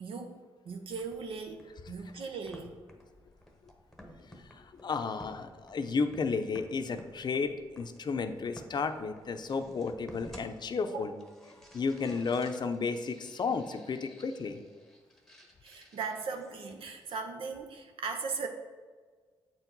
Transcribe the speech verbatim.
U, ukulele, ukulele. Uh, Ukulele is a great instrument to start with, uh, so portable and cheerful. You can learn some basic songs pretty quickly. That's a feel. Something as a